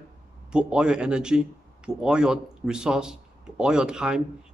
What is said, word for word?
put all your energy, put all your resource, put all your time